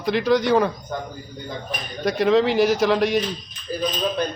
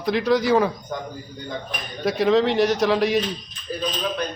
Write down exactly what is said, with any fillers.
ਸੱਤ ਲੀਟਰ ਜੀ ਹੁਣ ਸੱਤ ਲੀਟਰ ਦੇ ਲਗਭਗ। ਤੇ ਕਿੰਨੇ ਮਹੀਨੇ 'ਚ ਚੱਲਣ ਰਹੀ ਹੈ ਜੀ? ਇਹ